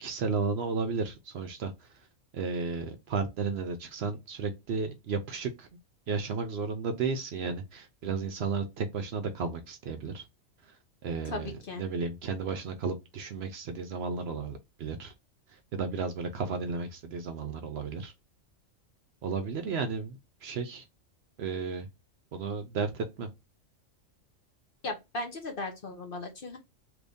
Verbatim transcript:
kişisel alanı olabilir. Sonuçta e, partnerinle de çıksan sürekli yapışık yaşamak zorunda değilsin yani. Biraz insanlar tek başına da kalmak isteyebilir. Tabii E, ki. Ne bileyim kendi başına kalıp düşünmek istediği zamanlar olabilir. Ya da biraz böyle kafa dinlemek istediği zamanlar olabilir. Olabilir yani şey e, bunu dert etmem. Ya bence de dert olmamalı. Çünkü